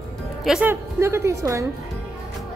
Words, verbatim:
Joseph, look at this one.